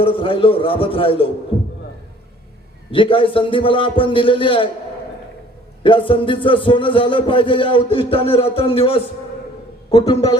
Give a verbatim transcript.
राहिलो राबत राहिलो. जी काही संधी मला आपण दिलेली आहे या संधीचं सोनं झालं पाहिजे या उद्दिष्टाने रात्रंदिवस कुटुंबाला